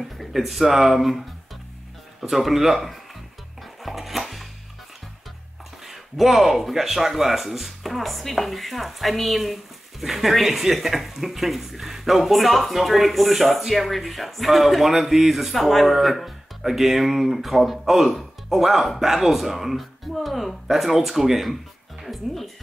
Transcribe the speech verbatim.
It's, um, let's open it up. Whoa, we got shot glasses. Oh, sweet, new shots. I mean, drinks. Yeah, drinks. No, we'll do shots. No, we'll, we'll do shots. Yeah, we're gonna do shots. uh, one of these is for a game called, oh, oh wow, Battlezone. Whoa. That's an old school game. That's neat.